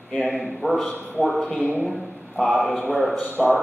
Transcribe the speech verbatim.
In verse fourteen uh, is where it starts.